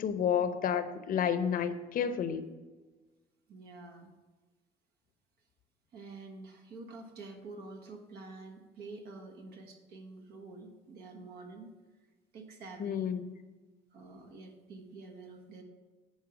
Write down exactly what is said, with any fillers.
to walk that line night carefully. Yeah. And youth of Jaipur also plan play a interesting role. They are modern, tech savvy, Hmm. uh, yet deeply aware of their